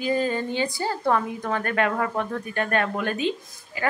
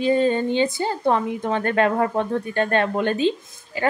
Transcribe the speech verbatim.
দিয়ে নিয়েছে। তো আমি তোমাদের ব্যবহার পদ্ধতিটা বলে দিই। এটা